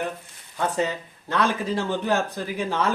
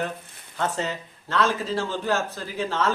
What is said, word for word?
ಹಸೆ ನಾಲ್ಕು ದಿನ ಮದುವೆ ಆಪ್ಸೋರಿಗೆ ನಾಲ್ಕು